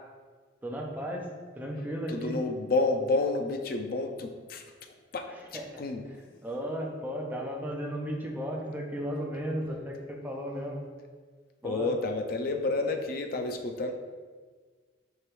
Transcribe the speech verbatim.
Tô na paz, tranquilo aqui. Tudo no bom, bom, no beat bom, tu, tu, pá, tchum. Oh, pô, tava fazendo um beatbox aqui logo menos, até que você falou mesmo. Pô, Pô, tava até lembrando aqui, tava escutando.